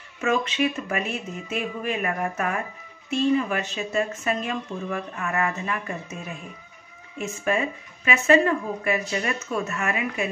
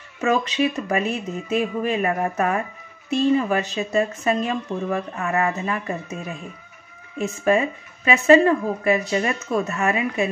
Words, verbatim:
प्रोक्षित बलि देते हुए लगातार तीन वर्ष तक संयम पूर्वक आराधना करते रहे। इस पर प्रसन्न होकर जगत को धारण करने